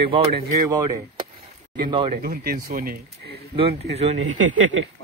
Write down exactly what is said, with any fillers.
एक बावडे हे बावडे तीन बावडे दोन तीन सोने दोन तीन सोने